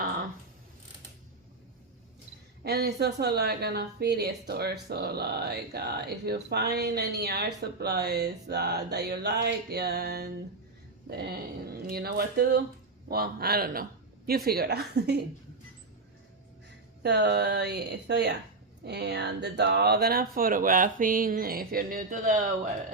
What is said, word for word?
Ja. And it's also like an affiliate store, so like uh, if you find any art supplies uh, that you like, and then you know what to do. Well, I don't know. You figure it out. so, so yeah. And the dog that I'm photographing, if you're new to the web